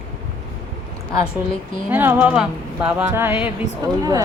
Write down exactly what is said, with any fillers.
আসলে কি না বাবা বাবা